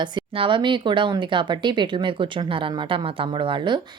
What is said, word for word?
నవమి కూడా ఉంది కాబట్టి పీటల మీద కూర్చుంటున్నారు అనమాట మా తమ్ముడు వాళ్ళు.